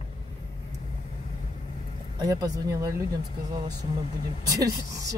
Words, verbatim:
А я позвонила людям, сказала, что мы будем через